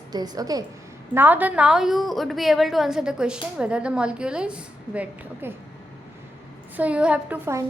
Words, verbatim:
this. Okay, now the now you would be able to answer the question whether the molecule is wet. Okay, so you have to find